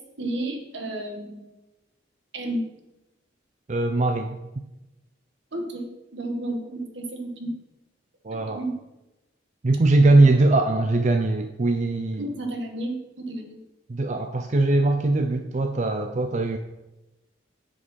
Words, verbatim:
c'est euh, M. Euh, Marie. Ok, donc voilà, c'est assez rapide. Voilà. Du coup, j'ai gagné deux à un. J'ai gagné. Comment Oui, ça t'a gagné? Comment t'as gagné? deux à un. Parce que j'ai marqué deux buts. Toi, t'as, toi, t'as eu